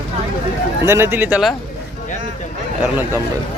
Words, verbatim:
இந்த நெத்திலி தலை இரநூத்தம்பது.